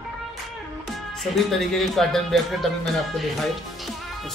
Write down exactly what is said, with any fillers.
सभी तरीके के कॉटन बैग के डमी मैंने आपको दिखाए।